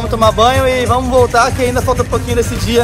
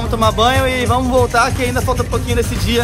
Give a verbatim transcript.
Vamos tomar banho e vamos voltar, que ainda falta um pouquinho desse dia.